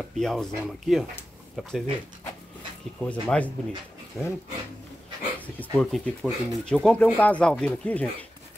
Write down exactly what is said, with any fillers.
Piauzona aqui, ó. Pra você ver. Que coisa mais bonita. Tá vendo? Esse porquinho aqui, que porquinho bonitinho. Eu comprei um casal dele aqui, gente.